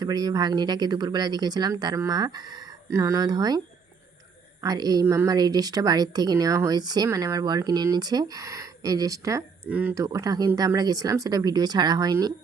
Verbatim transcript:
থাকতে পারে। যে ভাগ্নিটাকে দুপুরবেলা দেখেছিলাম তার মা ননদ হয়। আর এই মাম্মার এই ড্রেসটা বাড়ির থেকে নেওয়া হয়েছে, মানে আমার বর কিনে এনেছে এই ড্রেসটা। তো ওটা কিনতে আমরা গেছিলাম, সেটা ভিডিও ছাড়া হয়নি।